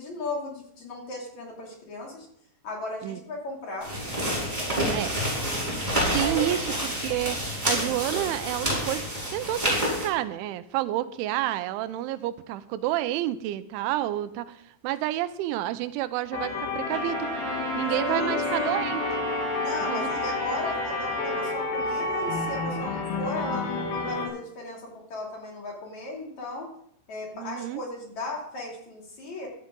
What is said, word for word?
De novo, de, de não ter as prendas para as crianças. Agora a gente hum. vai comprar. É. Tem isso, porque a Joana, ela depois tentou se explicar, né? Falou que ah, ela não levou porque ela ficou doente e tal, tal. Mas aí assim, ó, a gente agora já vai ficar precavido. Ninguém vai mais ficar doente. Não, mas agora vai dar uma pessoa comer, e se a pessoa não for, ela não vai fazer diferença porque ela também não vai comer. Então, é, uhum. as coisas da festa em si.